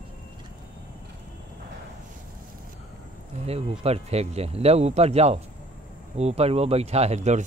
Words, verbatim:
ऊपर फेंक दे, ले ऊपर जाओ, ऊपर वो बैठा है दौड़